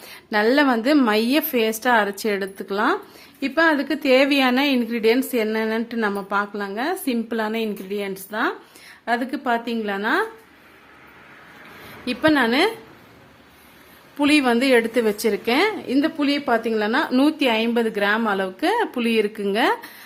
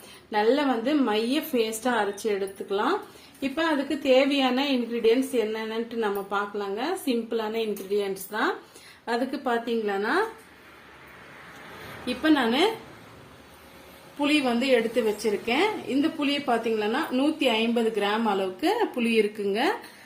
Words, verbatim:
நல்லா வந்து மைய பேஸ்டா அரைச்சு எடுத்துக்கலாம். இப்போ அதுக்கு தேவையான இன்கிரீடியன்ட்ஸ் என்னென்னு நம்ம பார்க்கலாங்க. சிம்பிளான இன்கிரீடியன்ட்ஸ் தான். அதுக்கு பாத்தீங்களானா இப்போ நான் புளி வந்து எடுத்து வச்சிருக்கேன். இந்த புளியை பாத்தீங்களானா நூத்தி ஐம்பது கிராம் அளவுக்கு புளி இருக்குங்க.